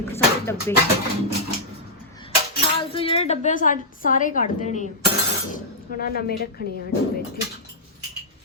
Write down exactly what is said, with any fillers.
ਸਾਰੇ ਡੱਬੇ ਫਾਲਤੂ ਜਿਹੜੇ ਡੱਬੇ ਸਾਰੇ ਕੱਢ ਦੇਣੇ ਹੁਣ ਆ ਨਵੇਂ ਰੱਖਣੇ ਆ ਡੱਬੇ ਇੱਥੇ